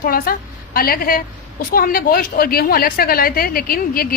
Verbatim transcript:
थोड़ा सा अलग है। उसको हमने गोश्त और गेहूं अलग से गलाए थे, लेकिन ये